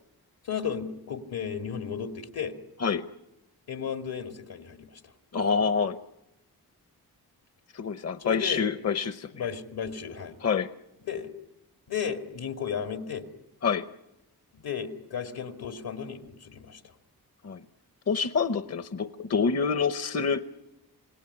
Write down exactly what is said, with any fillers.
その後、こえー日本に戻ってきて、はい。エムアンドエー の世界に入りました。ああ、すごいです。あ、それ買収、で、買収っすよね。買収、買収、はい。はい。で、で、銀行を辞めて、はい。で、外資系の投資ファンドに移りました。はい。投資ファンドってのは、僕、どういうのする